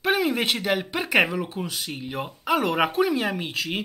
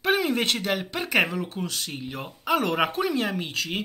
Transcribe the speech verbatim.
Parliamo invece del perché ve lo consiglio. Allora, alcuni miei amici